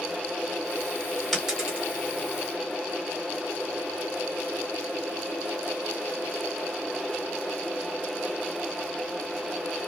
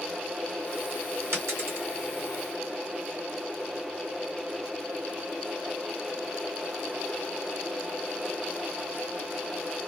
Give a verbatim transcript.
(no speech)